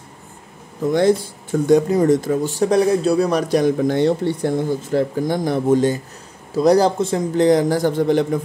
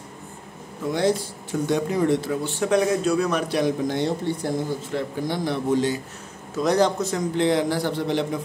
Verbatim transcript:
तो गाइस चलते अपनी वीडियो की तरफ। उससे पहले जो भी हमारे चैनल पर नए हो प्लीज़ चैनल को सब्सक्राइब करना ना भूलें। तो गाइस आपको सिंपली करना है सबसे पहले अपने